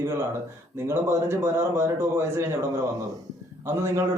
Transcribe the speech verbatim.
ജീവികളാണ്. നിങ്ങളും പതിനഞ്ചും പതിനാറും പതിനെട്ടും ഒക്കെ വയസ്സ് കഴിഞ്ഞ് എവിടം വരെ വന്നത്. അന്ന് നിങ്ങളുടെ